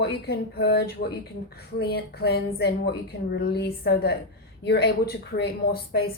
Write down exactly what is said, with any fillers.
what you can purge, what you can clean, cleanse, and what you can release, so that you're able to create more space